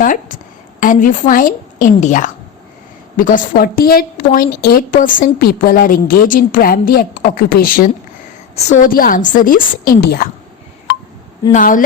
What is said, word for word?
charts and we find India. Because forty-eight point eight percent people are engaged in primary occupation, so the answer is India. Now